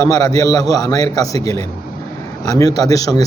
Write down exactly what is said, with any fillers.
Osama রাদিয়াল্লাহু আনহুর কাছে গেলেন। আমিও তাদের সঙ্গে